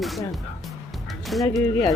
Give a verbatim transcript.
진짜 신나게